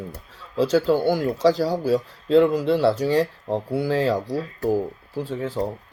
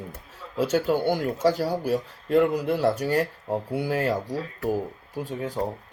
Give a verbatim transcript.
어쨌든 오늘 여기까지 하고요. 여러분들 나중에 어, 국내 야구 또 분석해서